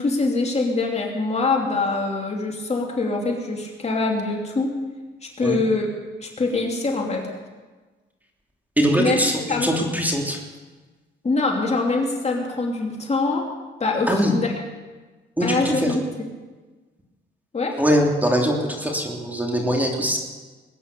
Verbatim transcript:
tous ces échecs derrière moi, bah, heu, je sens que en fait, je suis capable de tout. Je Ouais. peux je peux réussir, en fait. Et donc là, tu te Même si sens tu ça te sens toute puissante? non, mais genre même si ça me prend du temps, bah, au Ah oui! final Oui, tu peux ah tout ça faire. j'étais ouais? Ouais, dans la vie, on peut tout faire si on se donne les moyens et tout, c